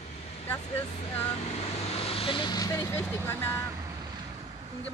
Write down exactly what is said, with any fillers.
Das ist, ähm, finde ich, finde ich wichtig, weil man